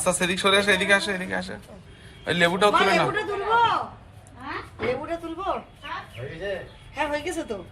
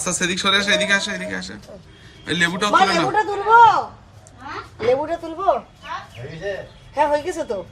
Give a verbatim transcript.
আচ্ছা সেদিক সরে আসে, এদিকে আসে, এদিকে আসে। এই লেবুটাও তুলে নাও। লেবুটা তুলবো? হ্যাঁ লেবুটা তুলবো? হয়ে গেছে? হ্যাঁ হয়ে গেছে তো।